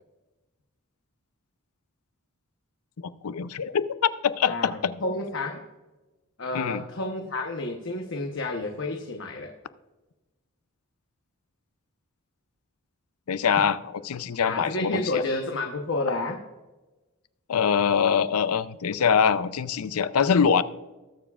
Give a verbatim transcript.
먹고요.啊，通常，呃，嗯通常你进新家也会一起买的。等一下啊，我进新家啊，这个 买什么东 hint 西啊？我觉得是蛮不错的啊。呃呃呃，等一下啊，我进新家，但是卵